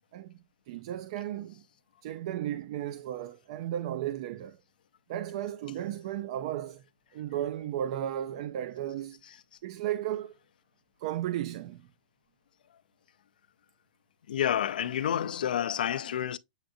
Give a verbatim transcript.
And teachers can check the neatness first and the knowledge later. That's why students spend hours in drawing borders and titles. It's like a competition. Yeah, and you know, s- uh, science students